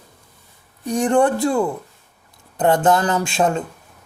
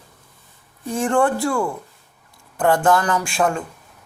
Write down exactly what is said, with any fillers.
ఈరోజు ప్రధానాంశాలు.